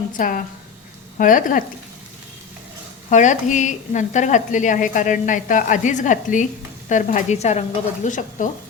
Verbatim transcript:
चमचा हळद घातली. हळद ही नंतर घातलेली आहे, कारण नाही तर आधीच घातली तर भाजीचा रंग बदलू शकतो.